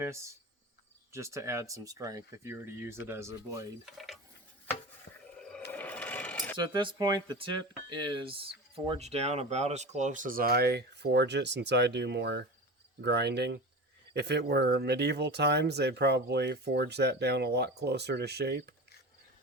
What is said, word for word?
this just to add some strength if you were to use it as a blade. So at this point the tip is forged down about as close as I forge it, since I do more grinding. If it were medieval times, they'd probably forge that down a lot closer to shape.